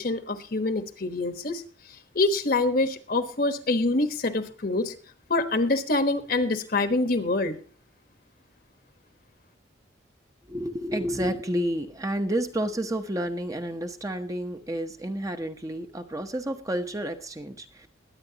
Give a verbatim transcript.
of human experiences. Each language offers a unique set of tools for understanding and describing the world. Exactly. And this process of learning and understanding is inherently a process of culture exchange.